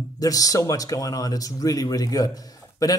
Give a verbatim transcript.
There's so much going on. It's really, really good. But